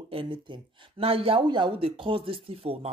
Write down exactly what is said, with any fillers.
anything. Now yahoo yahoo they cause this thing for now.